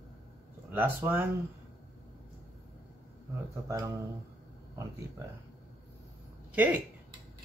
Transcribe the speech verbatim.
So, last one. Oh, ito parang konti pa. Okay.